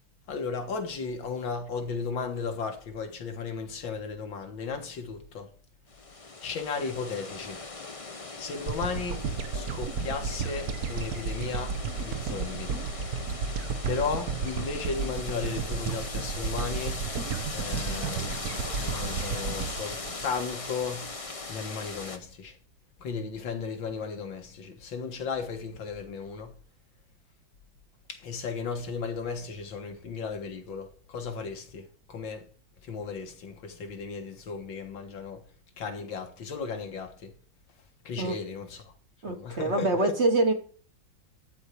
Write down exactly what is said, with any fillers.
Allora, oggi ho, una- ho delle domande da farti, poi ce le faremo insieme delle domande. Innanzitutto, scenari ipotetici. Se domani scoppiasse un'epidemia di zombie, però invece di mangiare le tue come gli altri esseri umani, ehm, mangiano soltanto gli animali domestici. Quindi devi difendere i tuoi animali domestici. Se non ce l'hai, fai finta di averne uno e sai che i nostri animali domestici sono in, in grave pericolo. Cosa faresti? Come ti muoveresti in questa epidemia di zombie che mangiano cani e gatti? Solo cani e gatti. Mm, Criceti, non so. Insomma. ok, vabbè, qualsiasi animale